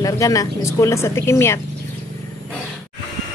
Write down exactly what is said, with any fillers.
Larga na, may eskwela sa Tikimyat.